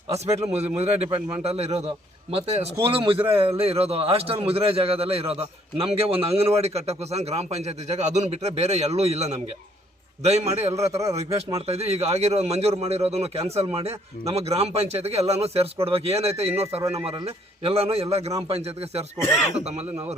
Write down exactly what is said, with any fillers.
Hospital ಮುಜ್ ಮುಜರಾಯಿ ಡಿಪಾರ್ಟ್ಮೆಂಟಲ್ಲೇ ಇರೋದು, ಮತ್ತು ಸ್ಕೂಲು ಮುಜರಾಯಲ್ಲೇ ಇರೋದು, ಹಾಸ್ಟೆಲ್ ಮುಜರಾಯಿ ಜಾಗದಲ್ಲೇ ಇರೋದು. ನಮಗೆ ಒಂದು ಅಂಗನವಾಡಿ ಕಟ್ಟೋಕ್ಕೂ ಸಹ ಗ್ರಾಮ ಪಂಚಾಯತಿ ಜಾಗ, ಅದನ್ನು ಬಿಟ್ಟರೆ ಬೇರೆ ಎಲ್ಲೂ ಇಲ್ಲ ನಮಗೆ. ದಯಮಾಡಿ ಎಲ್ಲರ ಹತ್ರ ರಿಕ್ವೆಸ್ಟ್ ಮಾಡ್ತಾ ಇದ್ವಿ. ಈಗ ಆಗಿರೋ ಮಂಜೂರು ಮಾಡಿರೋದನ್ನು ಕ್ಯಾನ್ಸಲ್ ಮಾಡಿ ನಮ್ಮ ಗ್ರಾಮ ಪಂಚಾಯತ್ಗೆ ಎಲ್ಲನೂ ಸೇರಿಸ್ಕೊಡ್ಬೇಕು. ಏನೈತೆ ಇನ್ನೂರು ಸರ್ವೆ ನಂಬರಲ್ಲಿ ಎಲ್ಲನೂ ಎಲ್ಲ ಗ್ರಾಮ ಪಂಚಾಯತ್ಗೆ ಸೇರಿಸ್ಕೊಡ್ಬೇಕು ಅಂತ ತಮ್ಮಲ್ಲಿ ನಾವು